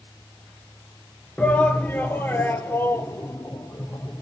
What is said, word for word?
Go out to your whore, asshole!